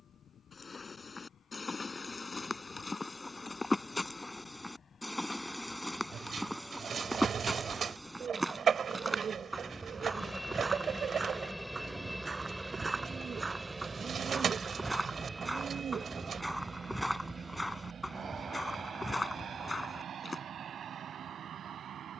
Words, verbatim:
(no speech)